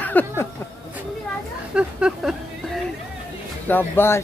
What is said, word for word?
शाबाश।